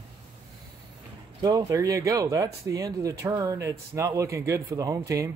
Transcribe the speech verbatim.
So there you go. That's the end of the turn. It's not looking good for the home team.